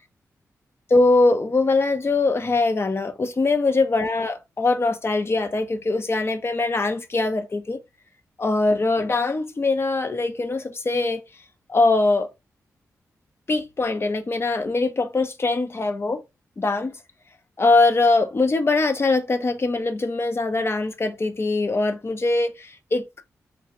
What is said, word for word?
तो वो वाला जो है गाना, उसमें मुझे बड़ा और नॉस्टैल्जिया आता है क्योंकि उस गाने पे मैं डांस किया करती थी और डांस मेरा लाइक यू नो सबसे अ, पीक पॉइंट है लाइक मेरा मेरी प्रॉपर स्ट्रेंथ है वो डांस और अ, मुझे बड़ा अच्छा लगता था कि मतलब जब मैं ज़्यादा डांस करती थी और मुझे एक